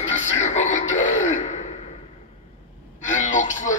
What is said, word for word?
To see another day. It looks like